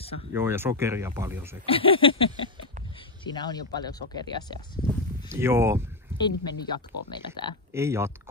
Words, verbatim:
Joo, ja sokeria paljon sekin. Siinä on jo paljon sokeria seassa. Joo. Ei nyt mennyt jatkoon meillä tää. Ei jatko.